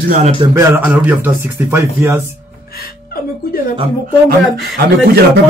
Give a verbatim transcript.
Tina anatembea anarudi after sixty-five years. Amekuja na kibokonga. Amekuja na